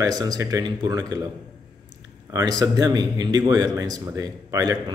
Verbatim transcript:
licence हे training पूर्ण केलं आणि सध्या मी इंडिगो एअरलाइन्समध्ये पायलट म्हणून